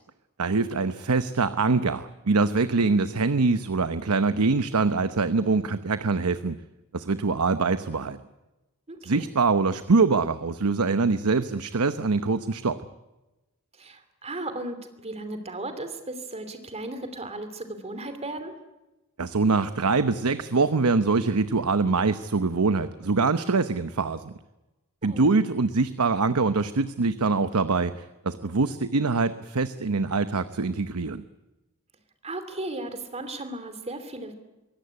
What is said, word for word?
Da hilft ein fester Anker, wie das Weglegen des Handys oder ein kleiner Gegenstand als Erinnerung, der kann helfen, das Ritual beizubehalten. Okay. Sichtbare oder spürbare Auslöser erinnern dich selbst im Stress an den kurzen Stopp. Ah, und wie lange dauert es, bis solche kleinen Rituale zur Gewohnheit werden? Erst so nach drei bis sechs Wochen werden solche Rituale meist zur Gewohnheit, sogar in stressigen Phasen. Geduld und sichtbare Anker unterstützen dich dann auch dabei, das bewusste Innehalten fest in den Alltag zu integrieren. Ah, okay, ja, das waren schon mal sehr viele